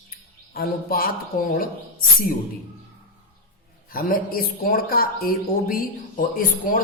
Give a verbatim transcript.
अनुपात कोण सी O D. हमें इस कोण का ए ओ बी और इस कोण